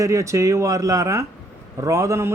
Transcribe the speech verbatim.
చర్య చేయువారులారా రోదనము